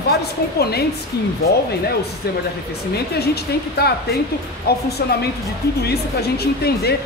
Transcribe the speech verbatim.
Vários componentes que envolvem, né, o sistema de arrefecimento, e a gente tem que estar atento ao funcionamento de tudo isso para a gente entender